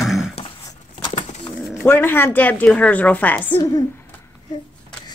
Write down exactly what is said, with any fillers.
We're going to have Deb do hers real fast.